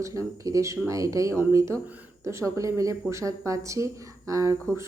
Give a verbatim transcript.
বুঝলাম খিদের সময় এটাই অমৃত। তো সকলে মিলে প্রসাদ পাচ্ছি আর খুব